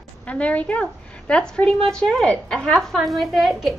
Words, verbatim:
And there we go. That's pretty much it. Have fun with it. Get